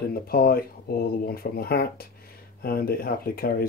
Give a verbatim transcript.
in the pie or the one from the hat, and it happily carries